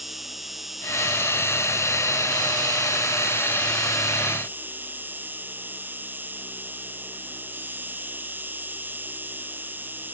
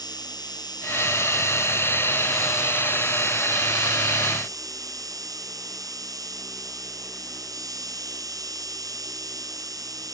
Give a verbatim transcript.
(no speech)